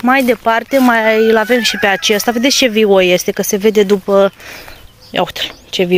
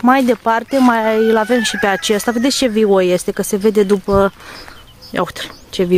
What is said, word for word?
Mai departe mai îl avem și pe acesta. Vedeți ce viu este, că se vede după... Ia uite ce viu.